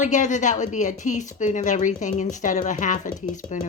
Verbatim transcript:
Together, that would be a teaspoon of everything instead of a half a teaspoon of